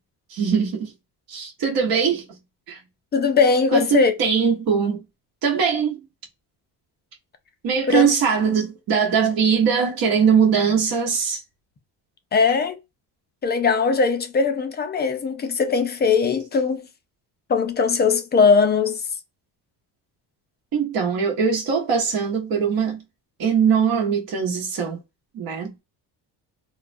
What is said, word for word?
Tudo bem? Tudo bem, e Quanto você? tempo? Tô bem, meio Por aqui. cansada do- da, da vida, querendo mudanças. É, que legal, já ia te perguntar mesmo, o que que você tem feito, como que estão seus planos? Então, eu, eu estou passando por uma enorme transição, né?